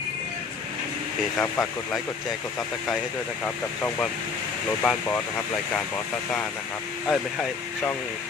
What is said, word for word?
โอเคครับฝากกดไลค์กดแชร์กดซับสไครต์ให้ด้วยนะครับกับช่องรถบ้านบอสนะครับรายการบอสซ่าๆนะครับเอ้ยไม่ใช่ช่อง